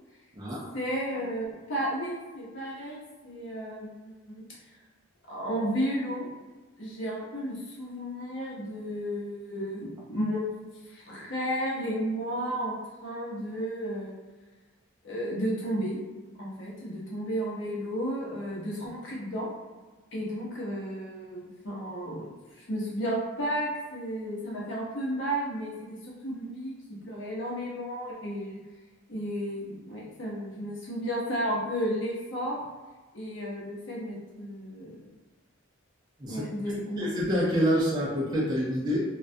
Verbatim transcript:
Hein? C'est, heu, pas oui, c'est pareil, c'est, hem, en vélo, j'ai un peu le souvenir de mon frère et moi en train de, heu heu, de tomber, en fait, de tomber en vélo, heu, de se rentrer dedans et donc heu, enfin, je me souviens pas que c'est ça m'a fait un peu mal, mais c'était surtout lui qui pleurait énormément et et ouais, ça me je me souviens ça, un peu l'effort et heu, le fait de m'être, heu, C'est ouais, de c'était c'était à quel âge ça, à peu près, tu as une idée?